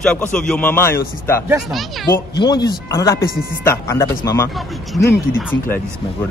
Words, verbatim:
because of your mama and your sister. Yes, now. But you won't use another person's sister and that person's mama. You don't need to think like this, my brother.